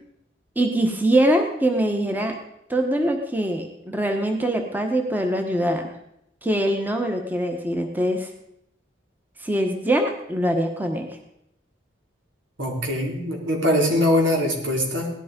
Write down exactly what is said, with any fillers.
Y quisiera que me dijera todo lo que realmente le pasa y poderlo ayudar, que él no me lo quiere decir. Entonces, si es ya, lo haría con él. Ok, me me parece una buena respuesta.